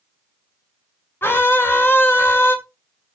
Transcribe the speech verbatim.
(no speech)